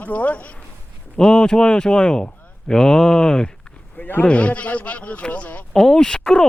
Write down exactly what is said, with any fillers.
어 좋아요 좋아요. 야 그래. 어우 시끄러.